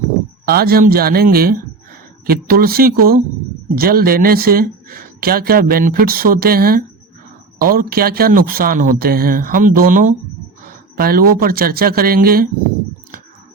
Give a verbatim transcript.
आज हम जानेंगे कि तुलसी को जल देने से क्या क्या बेनिफिट्स होते हैं और क्या क्या नुकसान होते हैं। हम दोनों पहलुओं पर चर्चा करेंगे।